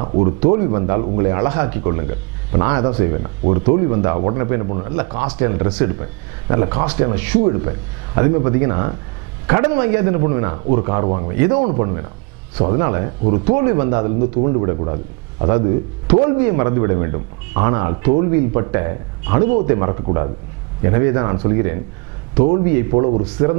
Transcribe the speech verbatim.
ஒரு தோல்வி வந்தால் உங்களை அழகாக்கி கொள்ளுங்கள். இப்போ நான் எதாவது செய்வேன், ஒரு தோல்வி வந்தால் உடனே போய் என்ன பண்ணுவேன், நல்ல காஸ்ட்லியான ட்ரெஸ் எடுப்பேன், நல்ல காஸ்ட்லியான ஷூ எடுப்பேன். அதேமாதிரி பார்த்தீங்கன்னா கடன் வாங்கியாவது என்ன பண்ணுவேன்னா ஒரு கார் வாங்குவேன், ஏதோ ஒன்று பண்ணுவேன். ஸோ அதனால் ஒரு தோல்வி வந்தால் அதிலிருந்து துவண்டு விடக்கூடாது. அதாவது தோல்வியை மறந்து விட வேண்டும், ஆனால் தோல்வியில் பட்ட அனுபவத்தை மறக்கக்கூடாது. எனவே தான் நான் சொல்கிறேன், தோல்வியைப் போல ஒரு சிறந்த